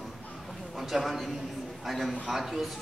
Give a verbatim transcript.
Und wenn man in einem Radius